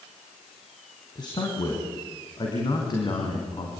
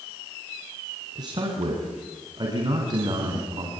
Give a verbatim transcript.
To start with, I do not deny possible